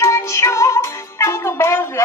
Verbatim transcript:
хочу, так бы